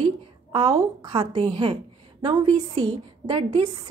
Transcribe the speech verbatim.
आओ खाते हैं. Now we see that this